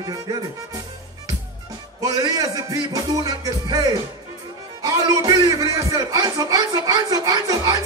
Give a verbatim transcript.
Just get it. But lazy people do not get paid. All who believe in yourself, hands up, hands up, hands up, hands up, hands up.